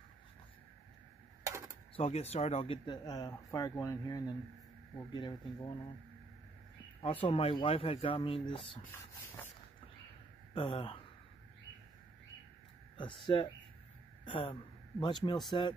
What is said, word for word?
So I'll get started. I'll get the uh, fire going in here, and then we'll get everything going on. Also, my wife had got me this uh, a set, um, lunch meal set